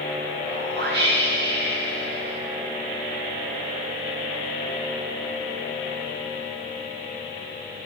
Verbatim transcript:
(no speech)